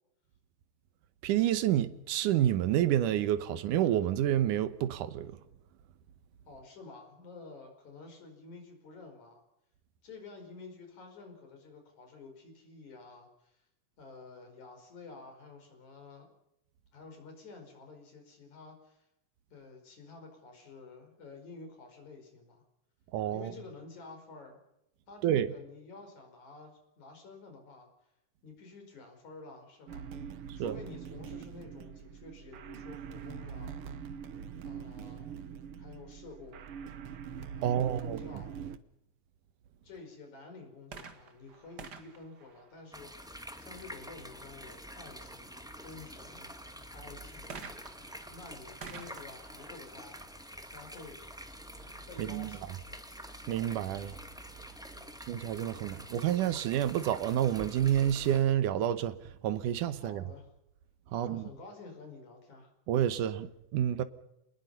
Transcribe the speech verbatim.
P T E 是你是你们那边的一个考试吗？因为我们这边没有不考这个。哦，是吗？那可能是移民局不认吧。这边移民局他认可的这个考试有 P T E 呀，呃，雅思呀，还有什么，还有什么剑桥的一些其他，呃，其他的考试，呃，英语考试类型吧。因为这哦，个能加分儿，他这个对，你要想拿拿身份的话，你必须卷分儿了，是吧？除是，非你从事是那种紧缺职业，比如说护工呀，呃，还有社工，还有哦，像这些蓝领工作的话，你可以低分过了。但是像这种热门专业，会计、工程、I T，那你分数要不够的话，他会被明白高查。明白了，听起来真的很难。我看现在时间也不早了，那我们今天先聊到这，我们可以下次再聊。好的，好，嗯，很很高兴和你聊天儿。我也是，嗯，拜。